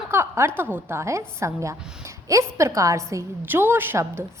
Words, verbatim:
का अर्थ होता है संज्ञा। इस प्रकार से जो शब्द